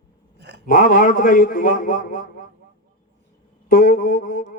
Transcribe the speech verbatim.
महाभारत का युद्ध हुआ तो